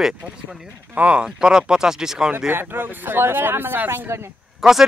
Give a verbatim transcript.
सबै अँ तर पचास डिस्काउन्ट दियो कसरी